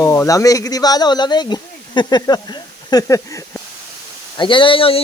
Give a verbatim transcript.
Oh, lamig, di ba? No, lamig. Ayan, ayan, ayan.